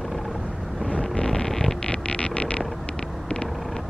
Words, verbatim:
(no speech)